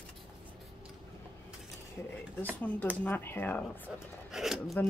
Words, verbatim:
Okay, this one does not have the